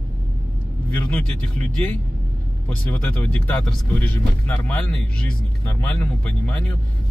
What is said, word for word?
вернуть этих людей после вот этого диктаторского режима к нормальной жизни, к нормальному пониманию